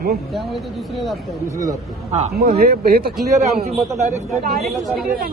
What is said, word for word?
मग त्यामुळे ते दुसरे दाबतात दुसरे दाबतात मग हे हे तर क्लिअर आहे आमची मतं डायरेक्ट